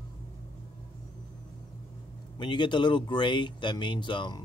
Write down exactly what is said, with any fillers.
When you get the little gray, that means um